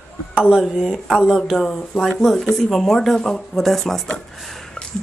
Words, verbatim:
I love it. I love Dove. Like, look, it's even more Dove. Oh, well, that's my stuff.